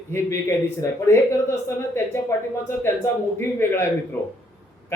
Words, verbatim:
हे बेकायदेशीर आहे. पण हे करत असताना त्यांच्या पाठिंबाचा त्यांचा मोटिव्ह वेगळा आहे मित्रो.